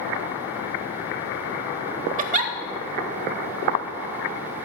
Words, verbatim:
(no speech)